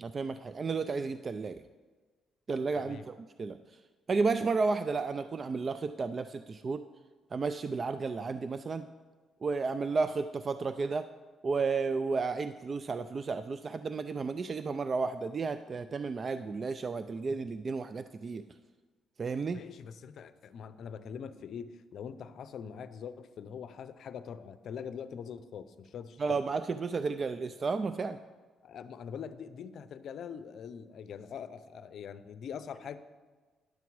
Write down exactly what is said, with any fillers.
هفهمك حاجه، انا دلوقتي عايز اجيب ثلاجه، الثلاجه عندي فيها تمام. مشكله، ما اجيبهاش مره واحده، لا انا اكون عامل لها خطه قبلها بست شهور، امشي بالعرجه اللي عندي مثلا، واعمل لها خطه فتره كده، و- واعين فلوس على فلوس على فلوس لحد ما اجيبها، ما اجيش اجيبها مره واحده، دي هت- هتعمل معايا جلاشه وهتلجاني للدين وحاجات كتير، فاهمني؟ ماشي، بس انت، ما انا بكلمك في ايه؟ لو انت حصل معاك ظرف اللي هو ح- حاجه طارئه، الثلاجه دلوقتي باظت خالص مش قادر اه تشتغل. معكش فلوس هتلجأ للقسط، اه ما فعلا. ما انا بقول لك دي, دي انت هترجع لها ال- ال- يعني آه، آه، آه، يعني دي اصعب حاجه.